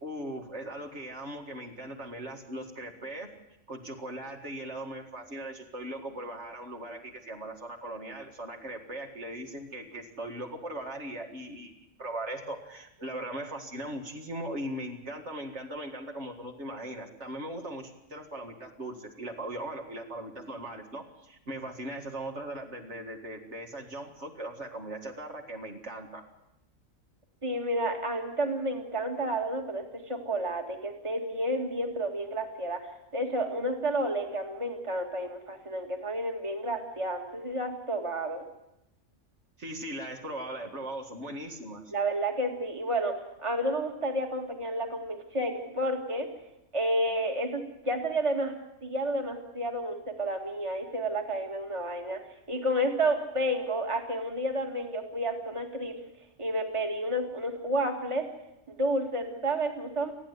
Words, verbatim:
Uf, es algo que amo, que me encanta también las, los crepes con chocolate y helado me fascina. De hecho, estoy loco por bajar a un lugar aquí que se llama la zona colonial, zona crepe. Aquí le dicen que, que estoy loco por bajar y, y, y probar esto. La verdad me fascina muchísimo y me encanta, me encanta, me encanta como tú no te imaginas. También me gustan mucho las palomitas dulces y, la, bueno, y las palomitas normales, ¿no? Me fascina, esas son otras de, la, de, de, de, de esa junk food, o sea, comida chatarra que me encanta. Sí, mira, a mí también me encanta la dona, pero este chocolate, que esté bien, bien, pero bien glaseada. De hecho, unos de los que a mí me encanta y me fascinan, que esas vienen bien glaseadas. No sé si las has probado. Sí, sí, la he probado, la he probado, son buenísimas. La verdad que sí. Y bueno, a mí no me gustaría acompañarla con milkshakes porque eh, eso ya sería demasiado, demasiado dulce para mí. Ahí sí, verdad que a mí me da una vaina. Y con esto vengo a que un día también yo fui a Zona Crips y me pedí unos, unos waffles dulces, ¿sabes cómo son?